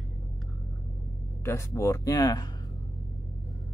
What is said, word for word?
dashboardnya